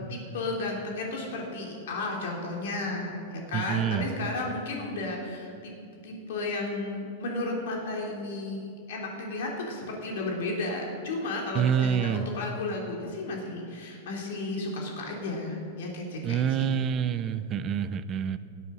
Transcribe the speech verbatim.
tipe gantengnya tuh seperti A contohnya, ya kan. Tapi Mhm. sekarang mungkin udah tip tipe yang menurut mata ini enak dilihat tuh seperti udah berbeda. Cuma kalau misalnya Mmm. untuk lagu-lagunya sih masih masih suka-suka aja yang kece-kece. Mmm, mhm mhm.